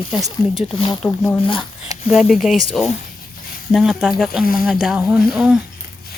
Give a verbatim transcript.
Tapos medyo tumutugnaw na. Grabe guys, oh. Nangatagak ang mga dahon, oh.